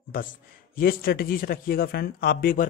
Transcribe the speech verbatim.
बस ये स्ट्रेटजीज रखिएगा फ्रेंड। आप भी एक बार